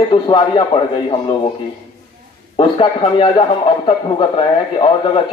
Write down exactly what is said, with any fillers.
दुश्वारियां पड़ गई हम लोगों की, उसका खामियाजा हम अब तक भुगत रहे हैं कि और जगह